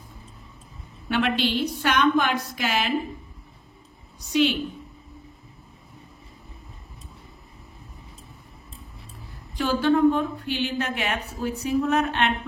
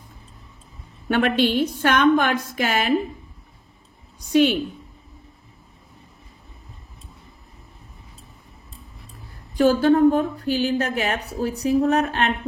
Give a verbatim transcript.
Number D, some birds can see. चौदह number, fill in the gaps with singular and